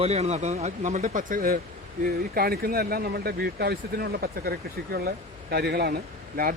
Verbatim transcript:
പോലെയാണ് നടത്തുന്നത്. നമ്മളുടെ പച്ച ഈ കാണിക്കുന്നതെല്ലാം നമ്മളുടെ വീട്ടാവശ്യത്തിനുള്ള പച്ചക്കറി കൃഷിക്കുള്ള കാര്യങ്ങളാണ്.